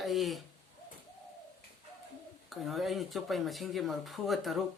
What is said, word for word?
ai cái nói anh chụp ảnh mà sinh gì mà phua tờ rục